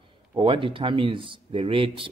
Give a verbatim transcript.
or what determines the rate